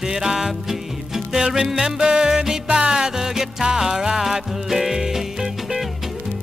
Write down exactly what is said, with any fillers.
did I plead. They'll remember me by the guitar I play.